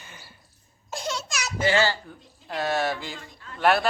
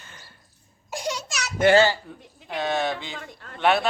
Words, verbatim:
ਇਹ ਵੀ ਲੱਗਦਾ